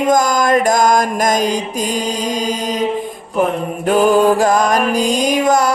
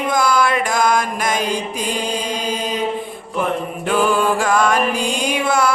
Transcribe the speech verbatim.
వాడనైతి పొందుగా నీవా